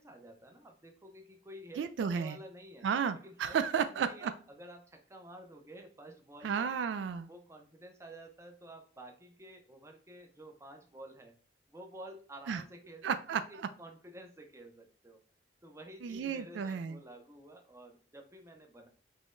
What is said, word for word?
आ जाता है ना, आप देखोगे कि कोई ये हेल्प तो है। करने वाला नहीं है। हाँ। लेकिन फर्स्ट बॉल में ही आप अगर आप छक्का मार दोगे फर्स्ट बॉल में ही, हाँ। वो कॉन्फिडेंस आ जाता है, तो आप बाकी के ओवर के जो पाँच बॉल हैं, वो बॉल आराम से खेल सकते हो, एक कॉन्फिडेंस से खेल सकते हो। तो वही चीज़ ये मेरे तो साथ वो है। लागू हुआ और जब भी मैंने बना